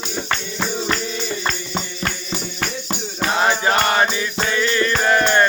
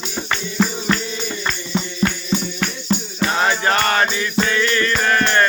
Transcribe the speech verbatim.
ராஜாணி செய்த